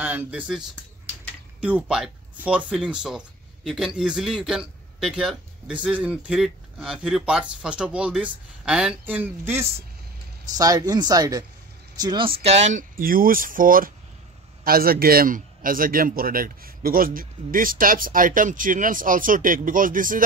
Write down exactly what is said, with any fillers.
and this is tube pipe for filling soap. You can easily you can take here. This is in three uh, three parts. First of all, this, and in this side inside, children can use for as a game as a game product, because th these types item children also take, because this is